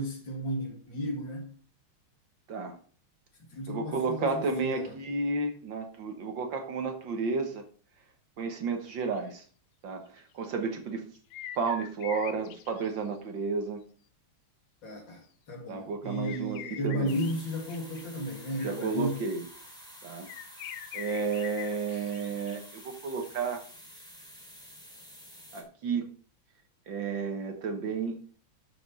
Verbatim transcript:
se tem um inimigo, né? Tá. Eu vou colocar também aqui, natu... eu vou colocar como natureza, conhecimentos gerais, tá? Como saber o tipo de fauna e flora, os padrões da natureza. Tá, tá bom. Tá, vou colocar mais um aqui e também. Você já colocou também, né? Já coloquei, tá? É... Eu vou colocar aqui é, também